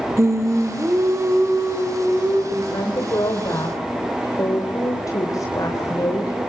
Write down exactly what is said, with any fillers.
Mm-hmm. You can do all that, or you can keep stuff late.